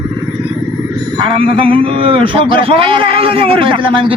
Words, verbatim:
আরামদাদা মুন্ডু সব সবাই আরামদাদা করেছিলাম আমি।